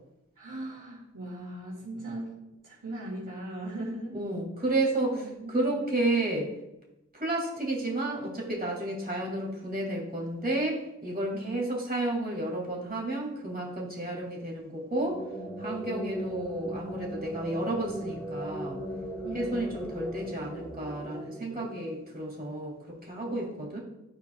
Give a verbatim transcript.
와 진짜 장난 아니다. 어, 그래서 그렇게 플라스틱이지만 어차피 나중에 자연으로 분해될 건데 이걸 음. 계속 사용을 여러 번 하면 그만큼 재활용이 되는 거고 환경에도 아무래도 내가 여러 번 쓰니까 훼손이 좀 덜 되지 않을까라는 생각이 들어서 그렇게 하고 있거든.